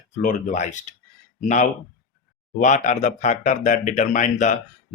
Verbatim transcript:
floor joist. Now, what are the factors that determine the